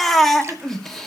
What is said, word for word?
(no speech)